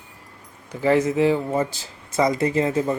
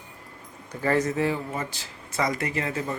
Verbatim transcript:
तर गाईज इथे वॉच चालते की नाही ते बघा.